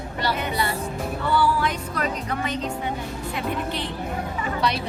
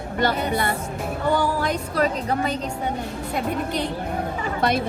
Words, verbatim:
Block Blast. Oo, oh, high score kay gamay kay sana. seven K. five